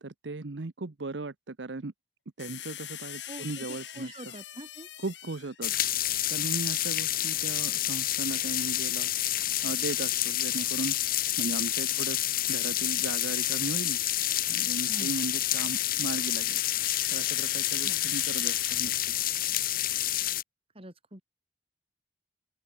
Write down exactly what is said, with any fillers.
तर ते नाही खूप बरं वाटतं कारण त्यांचं कसं पाहिलं हो, कोणी किती जवळचं खुश नसतं. होतात ना ते? खूप खुश होतात. तर मी अशा गोष्टी त्या संस्थांना त्या एन-जी-ओला अ, देत असतो जेणेकरून म्हणजे आमच्या थोडं घरातील जागा रिकामी होईल हं. त्यांचंही म्हणजे काम मार्गी लागेल. तर अशा प्रकारच्या हां. गोष्टी मी करत असतो नक्कीच. खरंच खूप